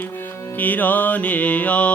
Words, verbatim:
কিরণে